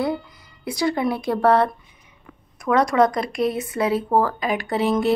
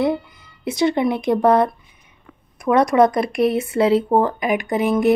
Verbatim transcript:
Stir करने के बाद थोड़ा थोड़ा करके इस स्लरी को ऐड करेंगे।